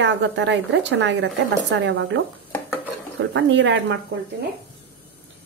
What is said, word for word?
ಆಗೋ ತರ ಇದ್ರೆ ಚೆನ್ನಾಗಿರುತ್ತೆ ಬಸ್ಸಾರು ಯಾವಾಗಲೂ. ಸ್ವಲ್ಪ ನೀರು ಆ್ಯಡ್ ಮಾಡ್ಕೊಳ್ತೀನಿ.